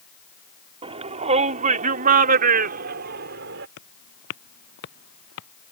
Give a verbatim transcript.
All the humanities.